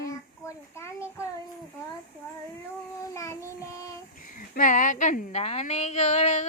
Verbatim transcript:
મારા કંટાને ગોળ